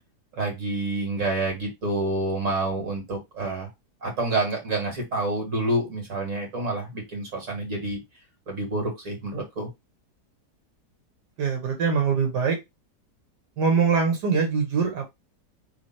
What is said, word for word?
Lagi nggak gitu mau untuk, eee, atau nggak nggak nggak ngasih tahu dulu misalnya, itu malah bikin suasana jadi lebih buruk sih menurutku. Oke, berarti emang lebih baik ngomong langsung ya, jujur ap